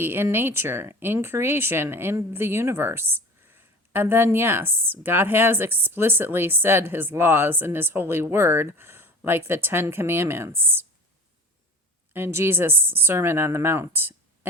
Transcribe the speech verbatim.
in nature, in creation, in the universe. And then, yes, God has explicitly said his laws in his holy word, like the Ten Commandments and Jesus' Sermon on the Mount.